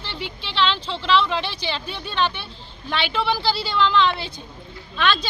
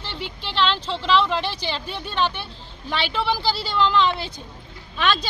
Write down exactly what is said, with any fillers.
બીક કે કારણ છોકરાઓ રડે છે. અડધી અડધી રાતે લાઇટો બંધ કરી દેવામાં આવે છે. આગ